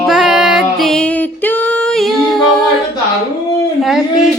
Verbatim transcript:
birthday to you. Happy